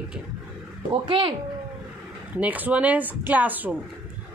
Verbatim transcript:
Okay, next one is classroom.